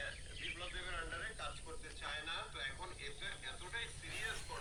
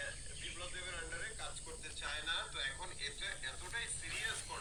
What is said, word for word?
বিপ্লব দেবের আন্ডারে কাজ করতে চায় না, তো এখন এটা এতটাই সিরিয়াস